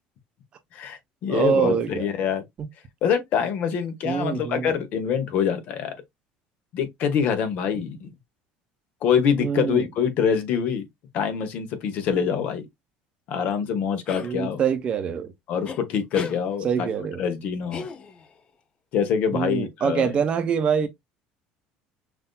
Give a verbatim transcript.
ये बहुत ओह! सही है यार। वैसे टाइम मशीन क्या हुँ, मतलब अगर हुँ। इन्वेंट हो जाता है यार, दिक्कत ही खत्म भाई। कोई भी दिक्कत हुई, हुँ। कोई ट्रेजेडी हुई, टाइम मशीन से पीछे चले जाओ भाई। आराम से मौज काट के हुँ, आओ सही कह रहे हो। और उसको ठीक करके आओ सही ताकि कह रहे कोई हो। ट्रेजेडी ना हो। जैसे कि भाई हुँ, और कहते अ हैं ना कि भाई